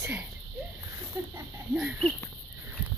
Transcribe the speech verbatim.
Ted.